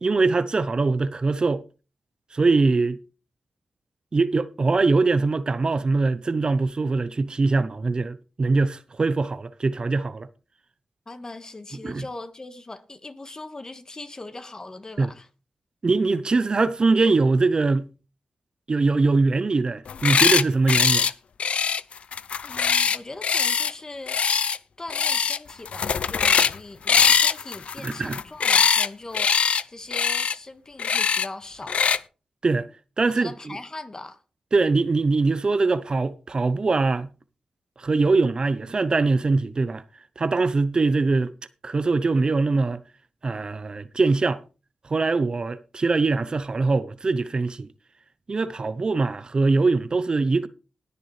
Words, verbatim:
因为它治好了我的咳嗽，所以有有偶尔有点什么感冒什么的症状不舒服的，去踢一下毛，那就人就恢复好了，就调节好了。还蛮神奇的，就就是说一一不舒服就去踢球就好了，对吧？你你其实它中间有这个有有有原理的，你觉得是什么原理？嗯，我觉得可能就是锻炼身体吧，就你让身体变强壮了，可能就这些生病会比较少。对，但是可能排汗吧。对你你你你说这个跑跑步啊和游泳啊也算锻炼身体，对吧？他当时对这个咳嗽就没有那么呃见效。后来我踢了一两次好了后，我自己分析，因为跑步嘛和游泳都是一个